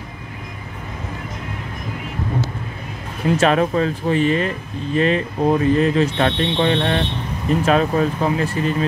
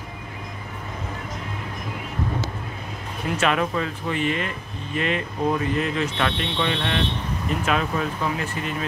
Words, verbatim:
इन चारों कोयल्स को ये ये और ये जो स्टार्टिंग कोयल है, इन चारों कोयल्स को हमने सीरीज में